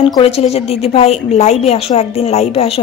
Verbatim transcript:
করেছিল যে দিদি ভাই লাইভে আসো, একদিন লাইভে আসো।